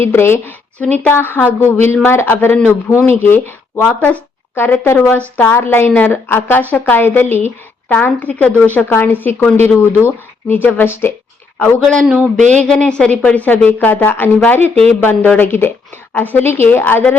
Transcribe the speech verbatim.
ಇದ್ರೆ ಸುನಿತಾ ಹಾಗೂ ವಿಲ್ಮರ್ ಅವರನ್ನು ಭೂಮಿಗೆ ವಾಪಸ್ ಕರೆತರುವ ಸ್ಟಾರ್ ಲೈನರ್ ಆಕಾಶಕಾಯದಲ್ಲಿ ತಾಂತ್ರಿಕ ದೋಷ ಕಾಣಿಸಿಕೊಂಡಿರುವುದು ನಿಜವಷ್ಟೇ. ಅವುಗಳನ್ನು ಬೇಗನೆ ಸರಿಪಡಿಸಬೇಕಾದ ಅನಿವಾರ್ಯತೆ ಬಂದೊಡಗಿದೆ. ಅಸಲಿಗೆ ಅದರ